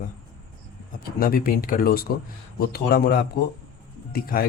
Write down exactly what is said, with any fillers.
आप कितना भी पेंट कर लो उसको, वो थोड़ा मोड़ा आपको दिखाएगा।